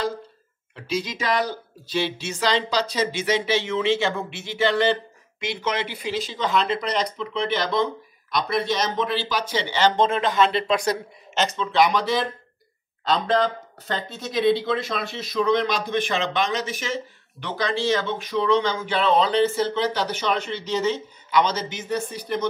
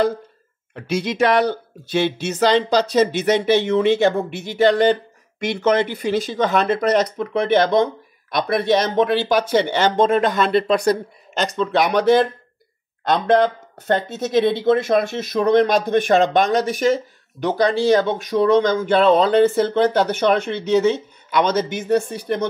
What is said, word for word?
Digital যে design পাচ্ছেন ডিজাইনটা ইউনিক এবং ডিজিটালের print quality ফিনিশিংও hundred percent export quality এবং আপনার যে এমব্রয়ডারি পাচ্ছেন এমব্রয়ডারিটা হান্ড্রেড পার্সেন্ট এক্সপোর্ট। আমাদের আমরা ফ্যাক্টরি থেকে রেডি করি সরাসরি শোরুমের মাধ্যমে সারা বাংলাদেশে দোকানি এবং শোরুম এবং যারা অনলাইনে সেল করেন তাদের সরাসরি দিয়ে দিই। আমাদের বিজনেস সিস্টেম